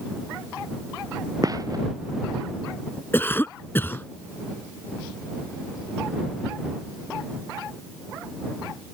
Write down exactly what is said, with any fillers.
(no speech)